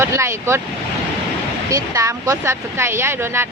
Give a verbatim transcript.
กดไลค์กดติดตามกดซับสไครต์ยายโดนัท